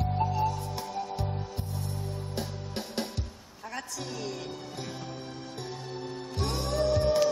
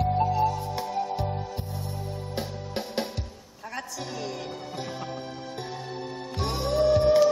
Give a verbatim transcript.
다 같이